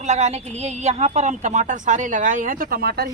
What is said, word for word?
लगाने के लिए यहाँ पर हम टमाटर सारे लगाए हैं, तो टमाटर